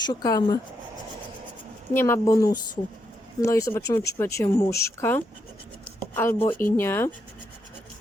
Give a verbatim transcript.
Szukamy. Nie ma bonusu. No i zobaczymy, czy będzie muszka. Albo i nie.